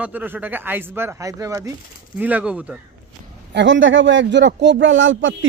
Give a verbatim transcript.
সতেরোশো টাকা আইসবার হায়দ্রাবাদি নীলা কবুতর। এখন দেখাবো এক জোড়া কোবরা লাল পাত্তি